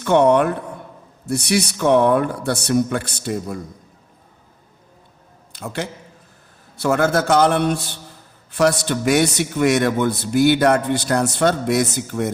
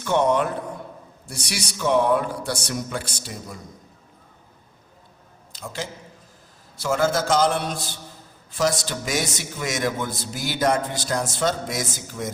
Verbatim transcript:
called this is called the simplex table. Okay, so what are the columns? First, basic variables. B dot V stands for basic variables.